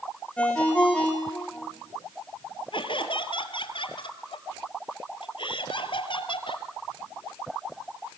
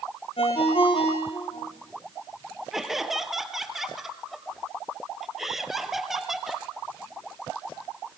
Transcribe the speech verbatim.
(no speech)